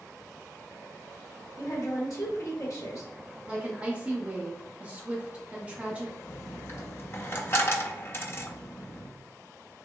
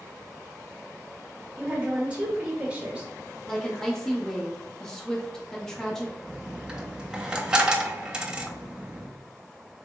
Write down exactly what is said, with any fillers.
You have drawn two pretty pictures. Like an icy wave, a swift and tragic